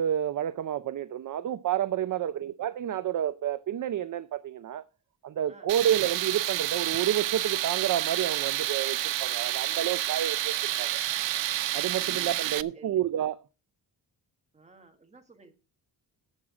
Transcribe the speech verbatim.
வழக்கமா பண்ணிட்டு இருந்தோம். அதுவும் பாரம்பரியமா தான் இருக்கும். நீங்க பாத்தீங்கன்னா அதோட பின்னணி என்னன்னு பாத்தீங்கன்னா அந்த கோடையில வந்து இது பண்றத ஒரு ஒரு வருஷத்துக்கு தாங்குற மாதிரி அவங்க வந்து வச்சிருப்பாங்க. அந்த அளவுக்கு காய வச்சு வச்சிருப்பாங்க. அது மட்டும் இல்லாம அந்த உப்பு ஊறுகாய்